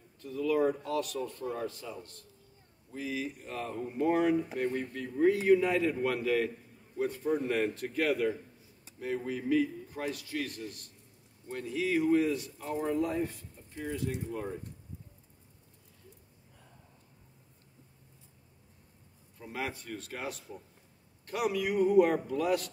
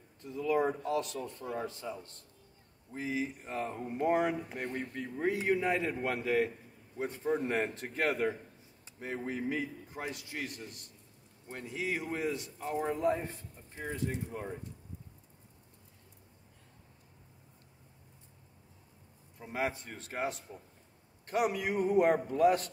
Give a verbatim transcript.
to the Lord also for ourselves. We uh, who mourn, may we be reunited one day with Ferdinand. Together, may we meet Christ Jesus when he who is our life appears in glory. From Matthew's Gospel. Come, you who are blessed